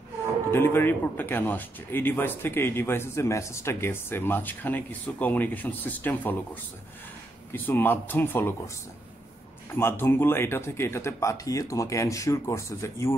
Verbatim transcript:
Delivery রিপোর্টটা কেন আসছে? এই ডিভাইস থেকে এই ডিভাইসে যে মেসেজটা গেছে মাঝখানে কিছু কমিউনিকেশন সিস্টেম ফলো করছে, কিছু মাধ্যম ফলো করছে। মাধ্যমগুলো এটা থেকে এটাতে পাঠিয়ে তোমাকে এনশিওর করছে যে ইউর